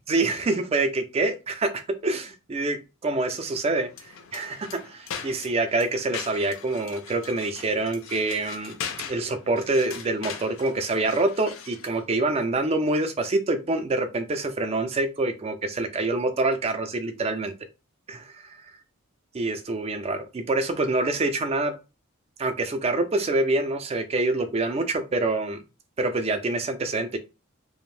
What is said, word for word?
Sí, fue de que, ¿qué? Y de, ¿cómo eso sucede? Y sí, acá de que se les había como, creo que me dijeron que um, el soporte de, del motor como que se había roto y como que iban andando muy despacito y pum, de repente se frenó en seco y como que se le cayó el motor al carro, así literalmente. Y estuvo bien raro. Y por eso pues no les he dicho nada, aunque su carro pues se ve bien, ¿no? Se ve que ellos lo cuidan mucho, pero, pero pues ya tiene ese antecedente.